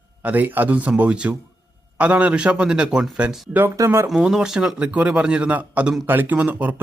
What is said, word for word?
അതെ, അതും സംഭവിച്ചു. അതാണ് ഋഷഭ് പന്തിന്റെ കോൺഫിഡൻസ്. ഡോക്ടർമാർ മൂന്ന് വർഷങ്ങൾ റിക്കവറി പറഞ്ഞിരുന്ന അതും കളിക്കുമെന്ന് ഉറപ്പ്